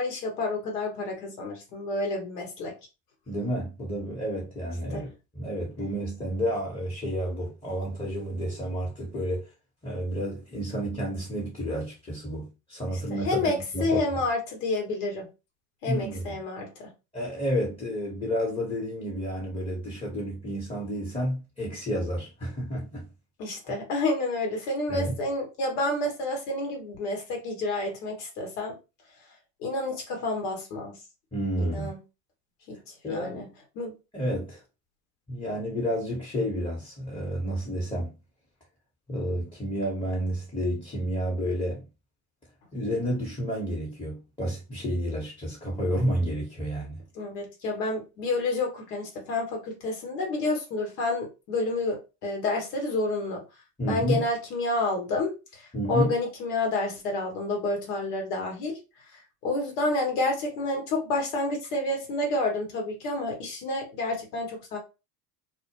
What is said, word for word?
iş yapar o kadar para kazanırsın. Böyle bir meslek. Değil mi? Bu da bir- evet yani İşte. evet bu mesleğin de a- şey ya bu avantajı mı desem artık böyle e, biraz insanın kendisine bitiriyor açıkçası bu. Sanatın İşte ne hem kadar eksi hem yapabilir. artı diyebilirim. Hem eksi Hmm. hem artı. E, Evet, e, biraz da dediğin gibi yani böyle dışa dönük bir insan değilsen eksi yazar. İşte aynen öyle. Senin Evet. mesleğin, ya ben mesela senin gibi bir meslek icra etmek istesem inan hiç kafam basmaz. Hmm. İnan hiç Biraz yani. Mü- evet. Yani birazcık şey biraz e, nasıl desem e, kimya mühendisliği, kimya böyle üzerinde düşünmen gerekiyor. Basit bir şey değil açıkçası. Kafa yorman gerekiyor yani. Evet ya ben biyoloji okurken işte fen fakültesinde biliyorsundur fen bölümü e, dersleri zorunlu. Hı Ben hı. genel kimya aldım. Hı hı. Organik kimya dersleri aldım laboratuvarları dahil. O yüzden yani gerçekten hani çok başlangıç seviyesinde gördüm tabii ki ama işine gerçekten çok